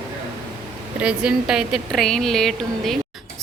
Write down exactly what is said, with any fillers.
Present అయితే train late ఉంది.